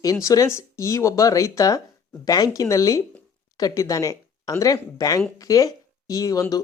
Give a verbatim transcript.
Insurance ಈ ಒಬ್ಬ ರೈತ ಬ್ಯಾಂಕಿನಲ್ಲಿ ಕಟ್ಟಿದ್ದಾನೆ. ಅಂದರೆ ಬ್ಯಾಂಕ್ಗೆ ಈ ಒಂದು